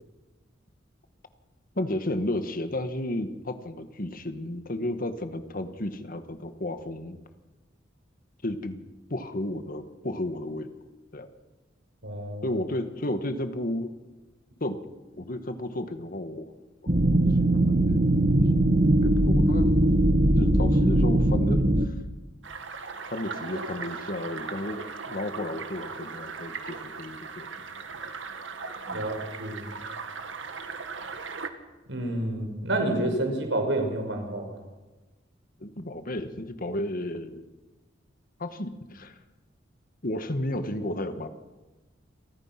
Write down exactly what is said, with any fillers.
看起来是很热血，但是它整个剧情，它就是它整个它的剧情还有它的画风，这个不合我的不合我的胃口，这样。所以我哦，对，所以我对这部这我对这部作品的话，我是并不多。我大概就是早期的时候翻的翻的几页看了一下而已，但是然后后来我就真的开始喜欢这一个作品。了解。嗯，那你觉得神奇宝贝有没有漫画？神奇宝贝，神奇宝贝，它是我是没有听过它有漫画，